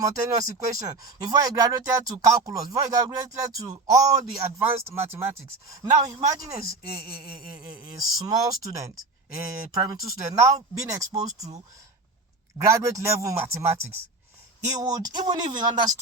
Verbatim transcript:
simultaneous equation, before he graduated to calculus, before he graduated to all the advanced mathematics. Now imagine a, a, a, a, a small student, a primary two student, now being exposed to graduate level mathematics. He would, even if he understood